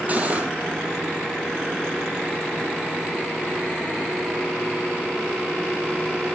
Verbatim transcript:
(no speech)